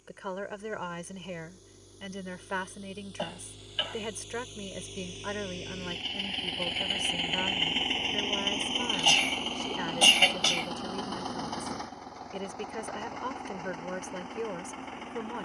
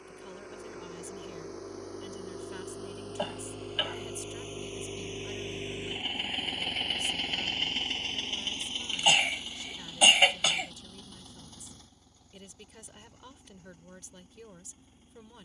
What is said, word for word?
the color of their eyes and hair, and in their fascinating dress. They had struck me as being utterly unlike any people ever seen around me. And why I smiled, she added, as if able to read my thoughts. It is because I have often heard words like yours from one